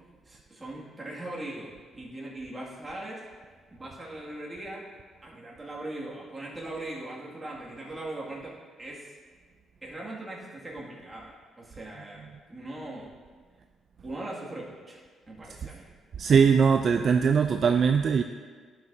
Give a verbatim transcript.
son tres abrigos y, tienes, y vas, sales, vas a la librería a quitarte el abrigo, a ponerte el abrigo, al restaurante, a quitarte el abrigo, a ponerte... Es, es realmente una existencia complicada. O sea, uno, uno la sufre mucho, me parece a mí. Sí, no, te, te entiendo totalmente. Y